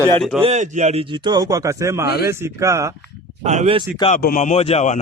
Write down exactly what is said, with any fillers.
yeye ndiye alijitoa huko akasema hawezi kaa hawezi kaa boma moja wana